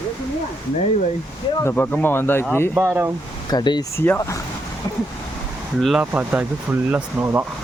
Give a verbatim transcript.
இந்த பக்கமாக வந்தாச்சு. கடைசியாக ஃபுல்லாக பார்த்தாச்சு, ஃபுல்லாக ஸ்னோ தான்.